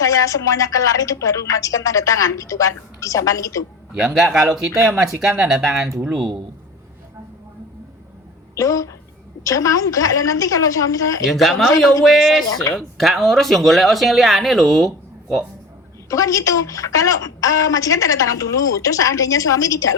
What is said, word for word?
saya semuanya kelar itu baru majikan tanda tangan gitu kan, di zaman gitu. Ya enggak, kalau kita yang majikan tanda tangan dulu. Loh, dia mau enggak lah nanti kalau suami saya. Ya enggak mau ya wes, enggak ngurus yang golek sing liyane lho. Kok bukan gitu. Kalau uh, majikan tanda tangan dulu, terus seandainya suami tidak